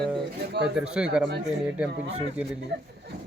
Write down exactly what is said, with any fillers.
काहीतरी सोय करा, मग त्यांनी ए टी एम पीची सोय केलेली.